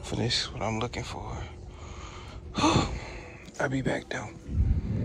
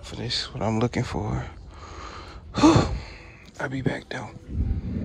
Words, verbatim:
for this, what I'm looking for. I'll be back though.